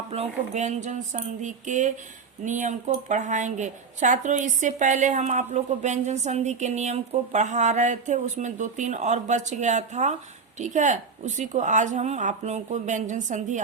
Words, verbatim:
आप लोगों को व्यंजन संधि के नियम को पढ़ाएंगे। छात्रों, इससे पहले हम आप लोग को व्यंजन संधि के नियम को पढ़ा रहे थे, उसमें दो तीन और बच गया था, ठीक है। उसी को आज हम आप लोगों को व्यंजन संधि